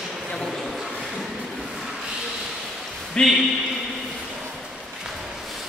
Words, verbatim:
B